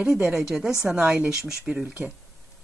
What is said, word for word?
derecede sanayileşmiş bir ülke.